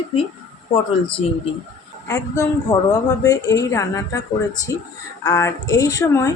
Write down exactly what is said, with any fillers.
Recipe পটল চিংড়ি। একদম ঘরোয়াভাবে এই রান্নাটা করেছি। আর এই সময়